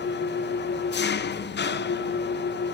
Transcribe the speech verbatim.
(no speech)